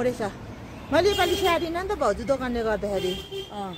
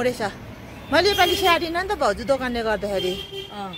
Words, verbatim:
रहेछ मैले योपालि स्याहारिन नि त भाउजू दोकानले गर्दाखेरि